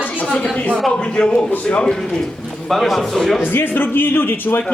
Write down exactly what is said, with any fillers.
А все-таки искал бы диалог после людьми. Здесь другие люди, чуваки.